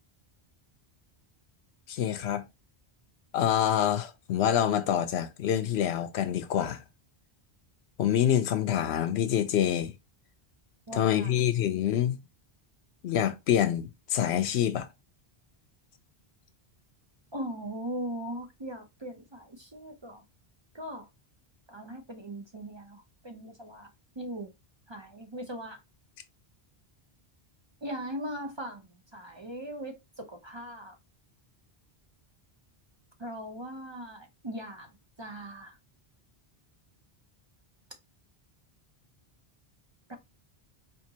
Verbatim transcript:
โอเคครับเอ่อผมว่าเรามาต่อจากเรื่องที่แล้วกันดีกว่า ผมมีหนึ่งคำถามพี่เจเจ ทำไมว่าพี่ถึงอยากเปลี่ยนสายอาชีพอ่ะโอ้โหอยากเปลี่ยนสายชีพเหรอก็ตอนแรกเป็นอินจิเนียร์เนาะเป็นวิศวะอยู่สายวิศวะย้ายมาฝั่งสายวิทย์สุขภาพเพราะว่าอยากจะ